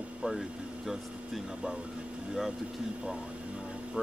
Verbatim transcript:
for it is just the thing about it. You have to keep on, you know.